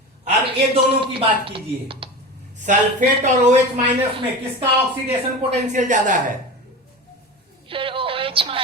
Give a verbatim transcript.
अब ये दोनों की बात कीजिए, सल्फेट और OH माइनस में किसका ऑक्सीडेशन पोटेंशियल ज्यादा है? Sir OH